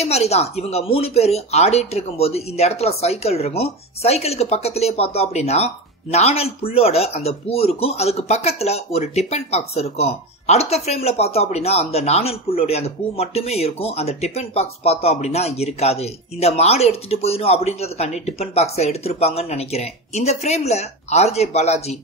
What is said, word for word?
மாதிரிதான் இவங்க மூணு பேரு ஆடிட்டு இருக்கும் போது இந்த இடத்துல சைக்கிள் இருக்கும். சைக்கிளுக்கு பக்கத்திலேயே பார்த்தோம் அப்படின்னா நாணல் புல்லோட அந்த பூ இருக்கும். அதுக்கு பக்கத்துல ஒரு டிபன் பாக்ஸ் இருக்கும். அடுத்த ஃப்ரேம்ல பார்த்தோம் அப்படின்னா அந்த நாணல் புல்லோட அந்த பூ மட்டுமே இருக்கும். அந்த டிபன் பாக்ஸ் பார்த்தோம் அப்படின்னா இருக்காது. இந்த மாடு எடுத்துட்டு போயிடும் அப்படின்றதுக்காண்டி டிபன் பாக்ஸை எடுத்திருப்பாங்கன்னு நினைக்கிறேன். இந்த ஃப்ரேம்ல ஆர்ஜே பாலாஜி